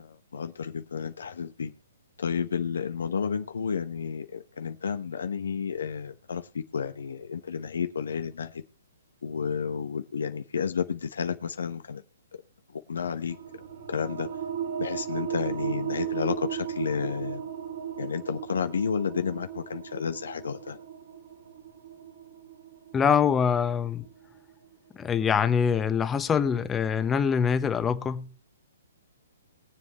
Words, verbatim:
مقدّر جدًا اللي أنت حاسس بيه. طيب ال الموضوع ما بينكم يعني كان انتهى من أنهي آآ طرف فيكم، يعني أنت اللي نهيت والّا هي اللي نهِت؟ و ويعني في أسباب ادّيتها لك مثلًا كانت مقنعة ليك الكلام ده، بحيث إن أنت يعني نهيت العلاقة بشكل يعني أنت مقتنع بيه، والّا الدنيا معاك ما كانتش ألذ حاجة وقتها؟ لأ هو يعني اللي حصل آآ إن أنا اللي نهيت العلاقة.